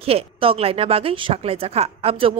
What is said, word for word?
khe tonglai na bagai saklai jakha amjong